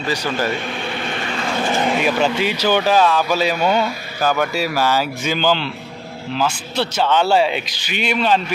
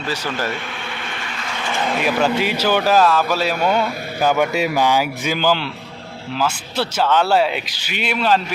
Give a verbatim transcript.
అనిపిస్తుంటుంది. ఇక ప్రతి చోట ఆపలేము కాబట్టి మ్యాక్సిమం మస్తు చాలా ఎక్స్ట్రీమ్గా అనిపి